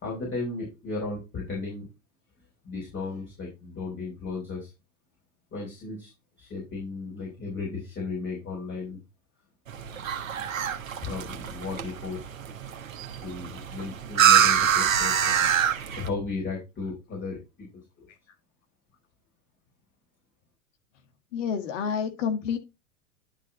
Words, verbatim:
Half the time we, we are all pretending these norms like don't influence us while still sh- shaping like every decision we make online, from what we post to when, when we are going to post posts and to how we react to other people's posts. Yes, I completely